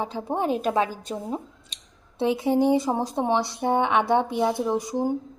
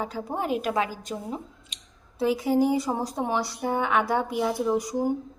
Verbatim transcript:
পাঠাবো আর এটা বাড়ির জন্য। তো এখানে সমস্ত মশলা, আদা, পেঁয়াজ, রসুন